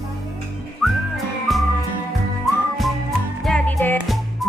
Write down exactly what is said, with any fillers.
Jadi deh.